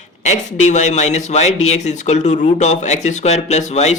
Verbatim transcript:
x dy minus y dx is equal to root of x square plus y